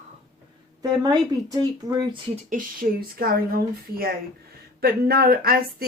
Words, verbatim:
there may be deep-rooted issues going on for you. But know, as the